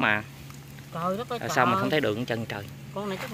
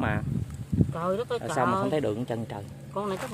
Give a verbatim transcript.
mà trời đất ơi, sao trời. Mà không thấy đường chân trời. Con này